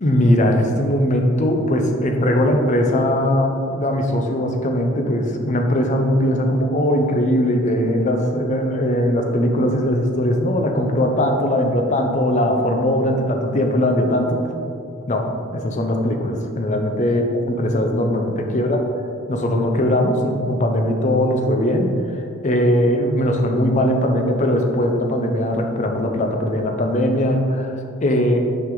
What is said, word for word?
Mira, en este momento, pues entrego la empresa a mi socio, básicamente, pues una empresa uno piensa como, oh, increíble, y ve en las, en, en las películas y las historias, no, la compró a tanto, la vendió a tanto, la formó durante tanto tiempo y la vendió a tanto. No, esas son las películas. Generalmente las empresas normalmente quiebran. Nosotros no quebramos, con pandemia y todo nos fue bien. Eh, nos fue muy mal en pandemia, pero después de la pandemia recuperamos la plata perdida en la pandemia. Eh,